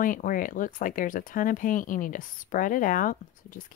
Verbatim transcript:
point where it looks like there's a ton of paint, you need to spread it out. So just